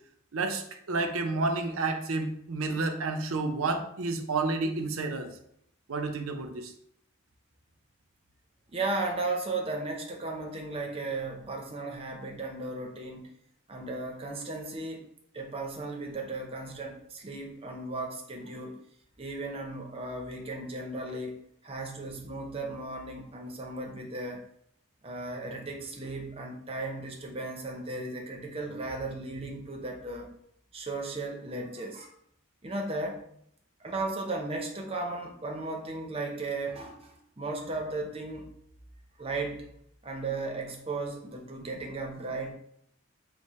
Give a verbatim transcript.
Let's like a morning acts a mirror and show what is already inside us. What do you think about this? Yeah, and also the next common thing like a personal habit and a routine and uh, constancy, a personal with that uh, constant sleep and work schedule, even on uh, weekend generally has to smoother morning and somewhat with a uh, erratic sleep and time disturbance and there is a critical rather leading to that uh, social ledges. You know that and also the next common one more thing like a most of the thing light and uh, exposed to getting a bright